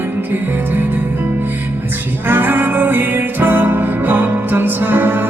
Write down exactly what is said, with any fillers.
그대는 마치 아무 일도 없던 사람